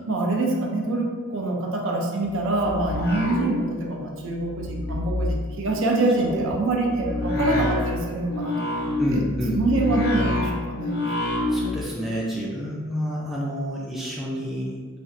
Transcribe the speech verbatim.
まあ、あれですかね、トルコの方からしてみたら、まあ、日本人も例えば、まあ、中国人、韓国人、東アジア人ってあんまりね、分からなかったりするのかなと思って、うんうん。その辺はどうなんでしょうかね。そうですね、自分があの、一緒に